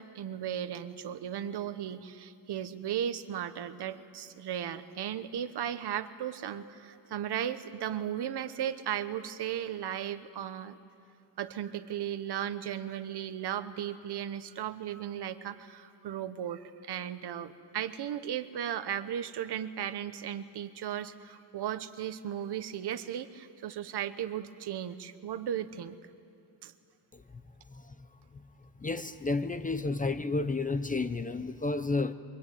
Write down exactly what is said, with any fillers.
in way Rancho, even though he, he is way smarter. That's rare. And if I have to sum, summarize the movie message, I would say live on authentically, learn genuinely, love deeply, and stop living like a robot. And uh, I think if uh, every student, parents, and teachers watched this movie seriously, so society would change. What do you think? Yes, definitely society would, you know, change, you know, because uh,